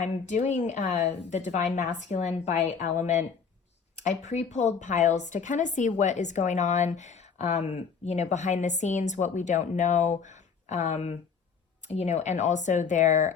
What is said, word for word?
I'm doing uh, the Divine Masculine by element. I pre-pulled piles to kind of see what is going on, um, you know, behind the scenes, what we don't know, um, you know, and also their